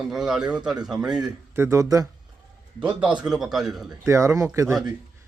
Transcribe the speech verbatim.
ਪੰਦਰਾਂ ਲਾ ਲਿਓ ਤੁਹਾਡੇ ਸਾਹਮਣੇ ਜੀ। ਤੇ ਦੁੱਧ ਦੁੱਧ ਦਸ ਕਿਲੋ ਪੱਕਾ ਜੇ ਥੱਲੇ ਤਿਆਰ ਮੌਕੇ ਤੇ। ਹਾਂਜੀ